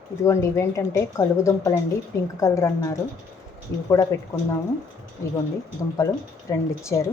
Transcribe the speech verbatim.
ఇదిగోండి ఇవేంటంటే కలుగు దుంపలండి, పింక్ కలర్ అన్నారు. ఇవి కూడా పెట్టుకుందాము. ఇదిగోండి దుంపలు రెండు ఇచ్చారు.